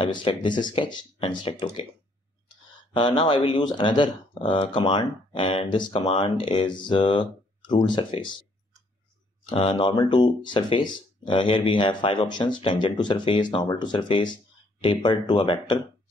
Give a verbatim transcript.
I will select this sketch and select OK. Uh, now I will use another uh, command, and this command is uh, ruled surface. Uh, normal to surface. Uh, here we have five options: tangent to surface, normal to surface, tapered to a vector,